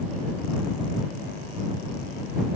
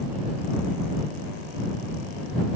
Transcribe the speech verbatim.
(no speech)